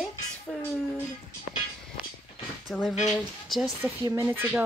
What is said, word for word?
Nick's food delivered just a few minutes ago.